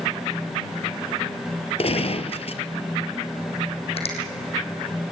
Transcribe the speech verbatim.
(no speech)